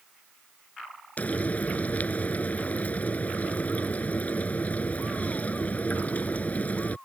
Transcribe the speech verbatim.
(no speech)